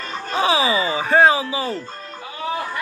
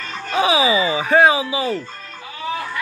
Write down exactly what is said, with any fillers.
Oh, hell no!